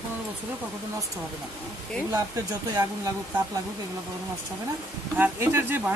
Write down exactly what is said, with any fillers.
পনেরো বছরে কখনো নষ্ট হবে না। এগুলো আপনার যতই আগুন লাগুক তাপ লাগুক এগুলো কখনো নষ্ট হবে না। আর এটার যে